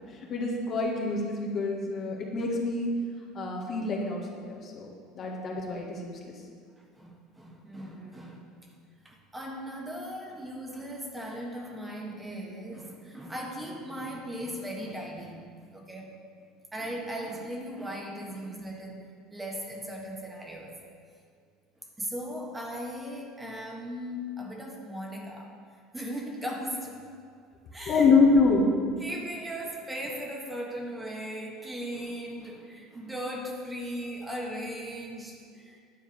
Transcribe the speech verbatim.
It is quite useless because uh, it makes me uh, feel like an outsider. So that that is why it is useless. Another useless talent of mine is I keep my place very tidy. Okay. And I, I'll explain you why it is useless in certain scenarios. So I am a bit of Monica when it comes to Oh, me too. keeping your space in a certain way, cleaned, dirt free, arranged.